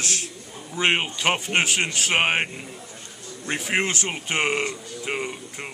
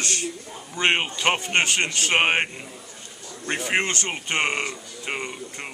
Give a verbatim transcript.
real toughness inside and refusal to to to